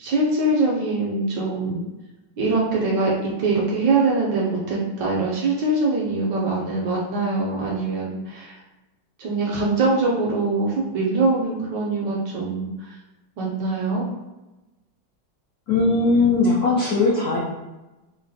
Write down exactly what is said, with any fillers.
실질적인 좀 '이렇게 내가 이때 이렇게 해야 되는데 못 했다.' 이런 실질적인 이유가 많은 많나요? 아니면 좀 그냥 감정적으로 훅 밀려오는 그런 이유가 좀 많나요? 음 약간 둘 다요.